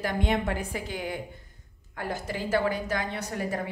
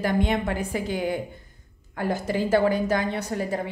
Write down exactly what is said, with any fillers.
También parece que a los treinta, cuarenta años se le termina